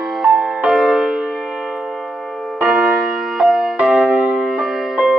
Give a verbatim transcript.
(no speech)